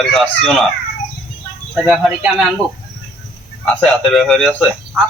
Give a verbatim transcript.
আসছিও না। ব্যাপারীকে আমি আনবো? আছে, হাতে ব্যাপারী আছে।